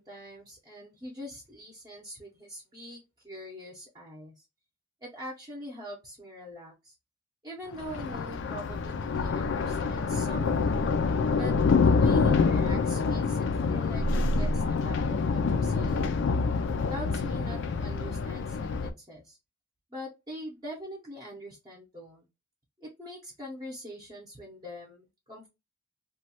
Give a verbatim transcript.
times, and he just listens with his big, curious eyes. It actually helps me relax, even though I know he probably fully understands some of it. But the way he reacts makes it feel like he gets the topic I'm saying. Doubts may not understand sentences, but they definitely understand tone. It makes conversations with them